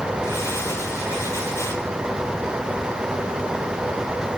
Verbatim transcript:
(no speech)